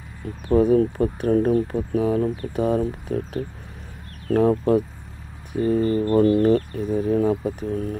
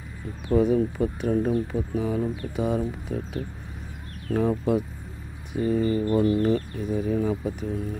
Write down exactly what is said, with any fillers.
முப்பது முப்பத்தி ரெண்டு முப்பத்தி நாலு முப்பத்தாறு முப்பத்தெட்டு நாற்பத்தி ஒன்று இது வரையும் நாற்பத்தி ஒன்று